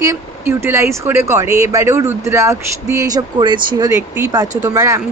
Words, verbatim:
Utilise করে করে। এবারেও রুদ্রাক্ষ দিয়ে এইসব করেছিল, দেখতেই পাচ্ছ তোমরা। আমি